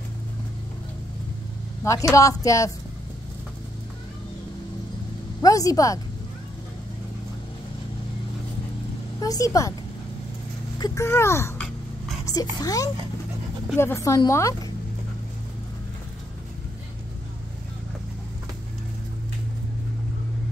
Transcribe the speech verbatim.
Knock it off, Dev. Rosybug. Rosybug. Good girl. Is it fun? You have a fun walk?